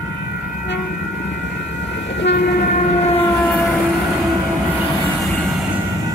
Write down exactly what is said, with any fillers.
(no speech)